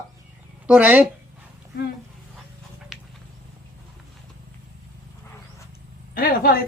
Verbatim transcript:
ตัวไหนอันนี้เหรอพ่อเลย